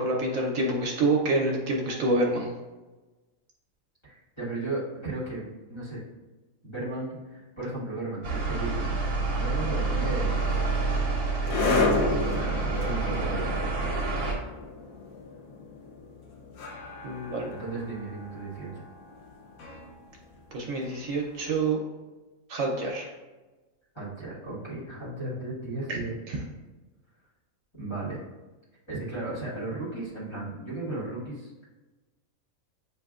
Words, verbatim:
con la pinta en el tiempo que estuvo que en el tiempo que estuvo Bergman. Ya, pero yo creo que, no sé, Bergman, por ejemplo, Bergman, vale. Entonces dime minuto dieciocho. Pues mi dieciocho, Hadjar. Hadjar, ok, Hadjar de dieciocho. Vale. Es que claro, o sea, a los rookies, en plan, yo creo que los rookies